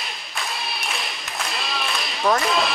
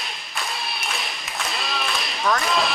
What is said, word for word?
Bonnie?